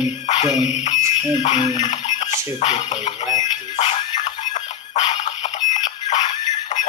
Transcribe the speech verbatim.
Crump championship with the Raptors.